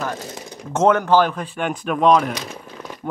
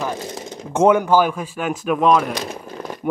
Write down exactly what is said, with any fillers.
Golden Paul pushed into the water.